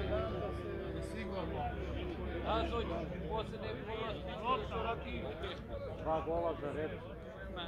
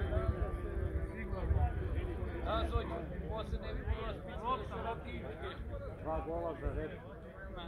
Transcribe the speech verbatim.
Dva gola za red.